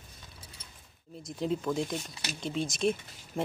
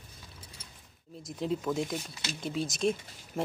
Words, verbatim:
में जितने भी पौधे थे के बीज के